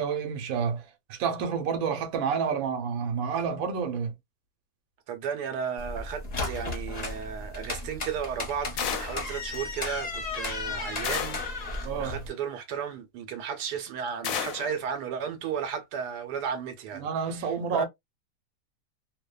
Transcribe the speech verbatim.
هو ايه، مش ه- مش هتعرف تخرج برضه، ولا حتى معانا ولا مع مع اهلك برضه، ولا ايه؟ صدقني انا اخدت يعني آه، اجازتين كده ورا بعض حوالي ثلاث شهور كده، كنت آه، عيان. اه. اخدت دور محترم يمكن ما حدش يسمع عنه، ما حدش عارف عنه، لا انتوا ولا حتى ولاد عمتي يعني. انا لسه اول مره ف- أعرف.